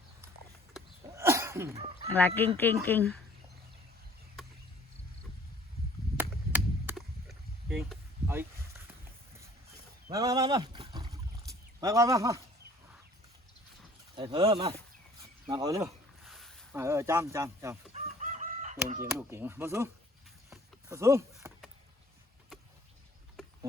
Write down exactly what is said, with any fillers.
là kiên kiên kiên kiên ơiมามามามามาก่อนมามาไอ้เธอมามาก่อนเร็วมาเออจำจำจำเก่งเก่งลูกเก่งมาสูงมาสูง